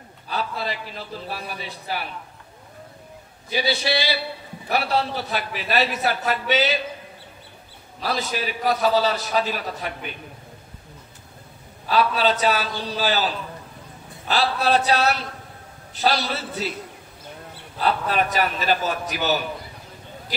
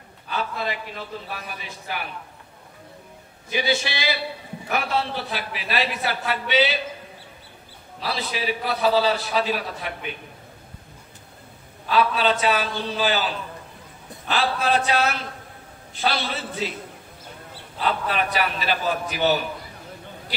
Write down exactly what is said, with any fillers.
আপনারা একটি নতুন বাংলাদেশ চান, যে দেশে গণতন্ত্র থাকবে, ন্যায় বিচার থাকবে, মানুষের কথা বলার স্বাধীনতা থাকবে। আপনারা চান উন্নয়ন, আপনারা চান সমৃদ্ধি, আপনারা চান নিরাপদ জীবন।